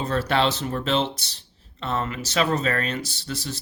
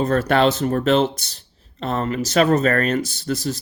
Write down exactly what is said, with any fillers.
over a thousand were built um, in several variants. This is